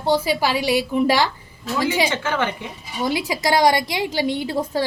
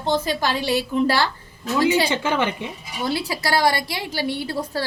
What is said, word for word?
పోసే పని లేకుండా ఓన్లీ చక్కెర వరకే ఓన్లీ చక్కెర వరకే ఇట్లా నీట్గా వస్తుంది